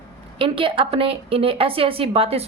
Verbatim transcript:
इनके अपने इन्हें ऐसी ऐसी बातें